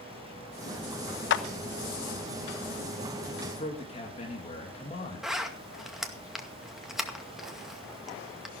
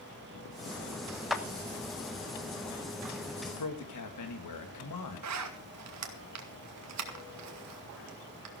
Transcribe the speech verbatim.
Throw the cap anywhere. Come on.